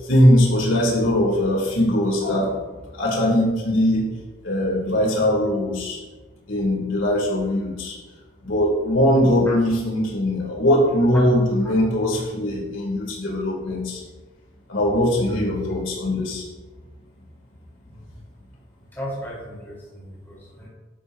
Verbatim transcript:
things, or should I say, a lot of uh, figures that actually play uh, vital roles in the lives of youth. But one got me thinking, uh, what role do mentors play in youth development? And I would love to hear your thoughts on this. That's quite interesting because